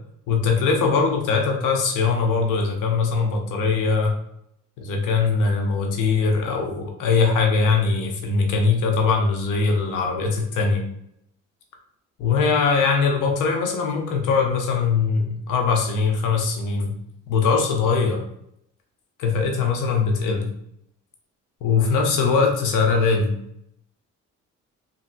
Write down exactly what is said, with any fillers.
والتكلفة برضو بتاعتها بتاع الصيانة برضو، إذا كان مثلا بطارية، إذا كان مواتير أو أي حاجة يعني في الميكانيكا، طبعا مش زي العربيات التانية. وهي يعني البطارية مثلا ممكن تقعد مثلا أربع سنين خمس سنين، مبتعوزش تتغير، كفاءتها مثلا بتقل، وفي نفس الوقت سعرها غالي.